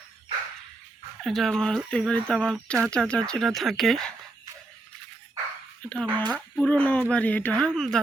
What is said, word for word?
এটা আমার এই বাড়িতে আমার চাচা চাচিরা থাকে। এটা আমার পুরনো বাড়ি। এটা